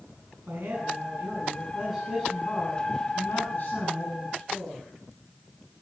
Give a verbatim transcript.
I had the idea, but that's, this in part, I'm not the son, I didn't explore.